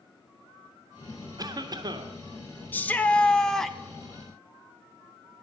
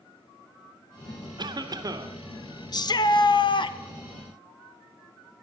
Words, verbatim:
Stay!